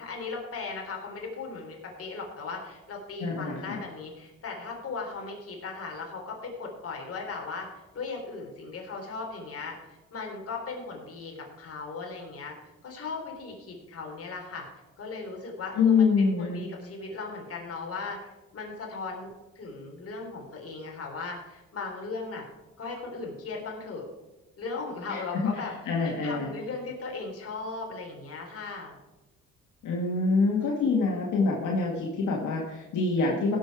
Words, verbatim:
อันนี้เราแปลนะคะ เขาไม่ได้พูดเหมือนแบบเป๊ะหรอก แต่ว่าเราตีอืความได้แบม ๆ ๆ บนี้ แต่ถ้าตัวเขาไม่คิดอะค่ะ แล้วเขาก็ไปปลดปล่อยด้วยแบบว่า ด้วยอย่างอื่น สิ่งที่เขาชอบ อย่างเงี้ย มันก็เป็นผลดีกับเขา อะไรอย่างเงี้ย ก็ชอบวิธีคิดเขาเนี่ยแหละค่ะ ก็เลยรู้สึกว่า เออือ มันเป็นผลดีกับม ชีวิตเราเหมือนกันเนาะว่า มันสะท้อนถึงเรื่องของตัวเองอะค่ะว่า บางเรื่องน่ะ ก็ให้คนอื่นเครียดบ้างเถอะ เรื่องของเรา เราก็แบบเออ ทำในๆ เรื่องที่ตัวเองชอบ อะไรอย่างเงี้ยค่ะ อืม ก็ดีนะ เป็นแบบว่าแนวคิดที่แบบว่าดีอะ ที่แบบ